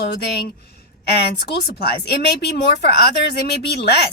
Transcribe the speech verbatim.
clothing and school supplies. It may be more for others, it may be less.